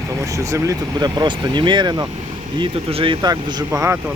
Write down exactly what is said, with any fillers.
тому що землі тут буде просто немерено. Її тут вже і так дуже багато.